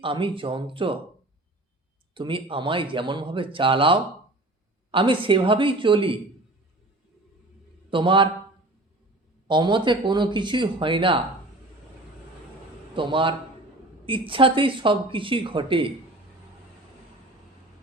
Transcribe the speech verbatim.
আমি যন্ত্র, তুমি আমায় যেমনভাবে চালাও আমি সেভাবেই চলি। তোমার অমতে কোনো কিছুই হয় না, তোমার ইচ্ছাতেই সব কিছুই ঘটে।